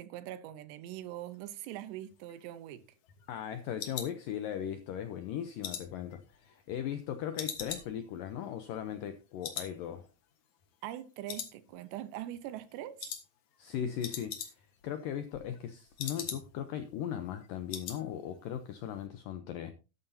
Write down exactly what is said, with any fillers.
se encuentra con enemigos. No sé si la has visto, John Wick. Ah, esta de John Wick sí la he visto, es buenísima, te cuento. He visto, creo que hay tres películas, ¿no? O solamente hay, cu- hay dos. Hay tres, te cuento. ¿Has has visto las tres? Sí, sí, sí. Creo que he visto, es que s- no, yo creo que hay una más también, ¿no? O, o creo que solamente son tres.